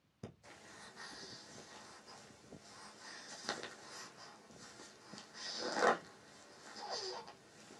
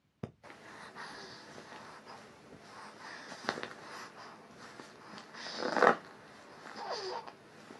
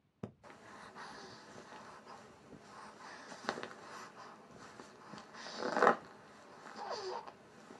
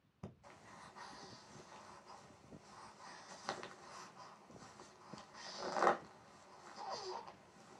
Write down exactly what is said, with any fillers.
(no speech)